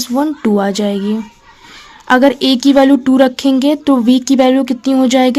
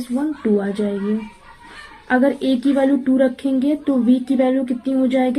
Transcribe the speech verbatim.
One two आ जाएगी। अगर ए की वैल्यू टू रखेंगे तो वी की वैल्यू कितनी हो जाएगी,